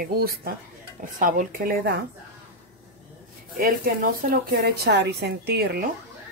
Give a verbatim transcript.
Me gusta el sabor que le da. El que no se lo quiere echar y sentirlo,